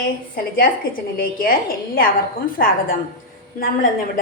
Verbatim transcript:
സലജാസ് കിച്ചണിലേക്ക് എല്ലാവർക്കും സ്വാഗതം. നമ്മളിന്നിവിടെ